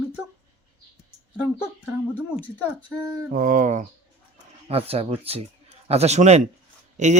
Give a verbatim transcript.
তো রংপুর মধ্যে মসজিদ আছে। ও আচ্ছা বুঝছি। আচ্ছা শুনেন, এই যে